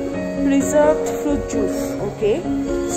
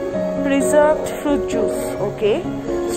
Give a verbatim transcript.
preserved fruit juice. Okay.